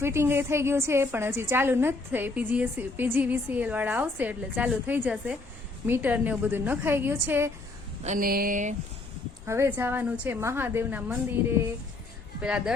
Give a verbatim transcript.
Fitting એ થઈ ગયું છે પણ હજી ચાલુ નથી થઈ. પીજીએસસી પીજીવીસીએલ વાળા આવશે એટલે ચાલુ થઈ જશે. મીટર ને એવું બધું નખાઈ ગયું છે. અને હવે જવાનું છે મહાદેવના મંદિરે. પેલા